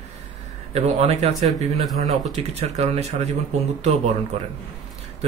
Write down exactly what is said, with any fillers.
এবং অনেকে আছে বিভিন্ন ধরনের অপচিকিৎসার কারণে সারা জীবন পঙ্গুত্ব বরণ করেন। তো